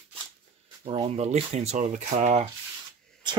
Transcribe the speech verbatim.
We're on the left hand side of the car,